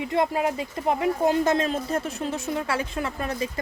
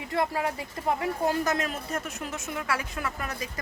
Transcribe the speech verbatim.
Video আপনারা দেখতে পাবেন। কম দামের মধ্যে এত সুন্দর সুন্দর কালেকশন আপনারা দেখতে